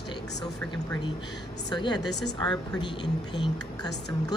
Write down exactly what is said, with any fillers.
So freaking pretty. So yeah, this is our Pretty in Pink custom glitter.